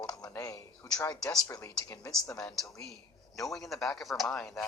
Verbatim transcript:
Lene, who tried desperately to convince the men to leave, knowing in the back of her mind that